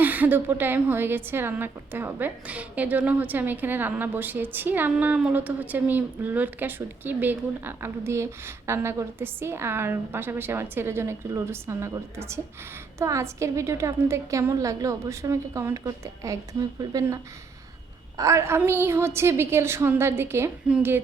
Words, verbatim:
দুপুর টাইম হয়ে গেছে, রান্না করতে হবে। এর জন্য হচ্ছে আমি এখানে রান্না বসিয়েছি। রান্না মূলত হচ্ছে আমি লটকা শুটকি, বেগুন আলু দিয়ে রান্না করতেছি, আর পাশাপাশি আমার ছেলের জন্য একটু লুডুস রান্না করতেছি। তো আজকের ভিডিওটা আপনাদের কেমন লাগলো অবশ্যই আমাকে কমেন্ট করতে একদমই ভুলবেন না। আর আমি হচ্ছে বিকেল সন্ধ্যার দিকে গিয়ে